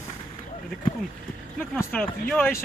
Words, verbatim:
Knak na strat. Jo,